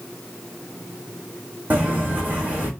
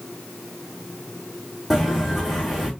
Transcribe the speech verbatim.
(no speech)